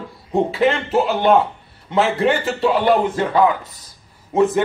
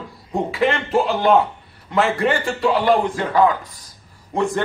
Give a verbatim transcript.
who came to Allah, migrated to Allah with their hearts, with their